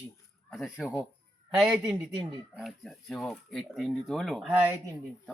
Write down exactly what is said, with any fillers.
আচ্ছা সে হোক। হ্যাঁ এই তিনটি তিনটি আচ্ছা সে হোক, এই তিনটি তো হলো। হ্যাঁ এই তিনটি।